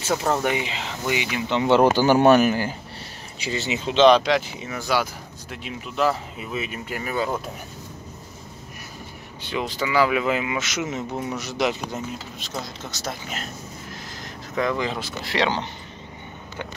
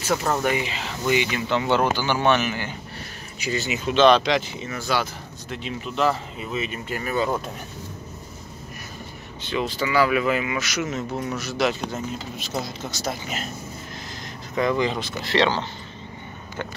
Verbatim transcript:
Правда, и выедем, там ворота нормальные, через них туда опять и назад сдадим туда и выедем теми воротами. Все, устанавливаем машину и будем ожидать, когда они скажут, как стать мне. Такая выгрузка, ферма.